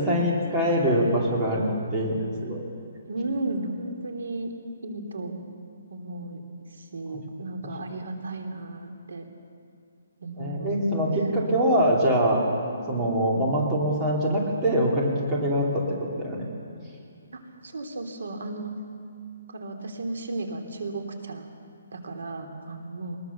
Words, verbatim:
際に使える場所があるのっていいな、すごい。うん、本当にいいと思うし、確かになんかあり確かがたいなって思に。え、えいます。そのきっかけは、じゃあ、その、ママ友さんじゃなくて、他にきっかけがあったってことだよね。あ、そうそうそう。あの、だから私の趣味が中国茶だから、あの、もう